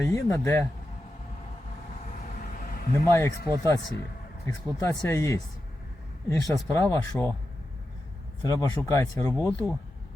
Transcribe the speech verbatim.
Країна, де немає експлуатації. Експлуатація є. Інша справа, що треба шукати роботу